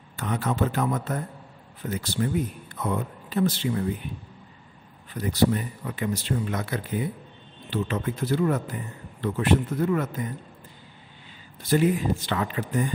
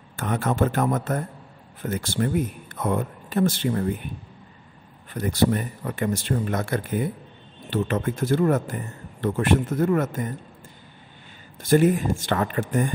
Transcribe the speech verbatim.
कहाँ कहाँ पर काम आता है? फिज़िक्स में भी और केमिस्ट्री में भी। फिज़िक्स में और केमिस्ट्री में मिला करके दो टॉपिक तो ज़रूर आते हैं, दो क्वेश्चन तो ज़रूर आते हैं। तो चलिए स्टार्ट करते हैं।